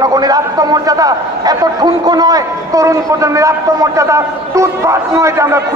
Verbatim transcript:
জনগণের আত্মমর্যাদা এত ঠুনকো নয়, তরুণ প্রজন্মের আত্মমর্যাদা টুথপাত নয় যে আমরা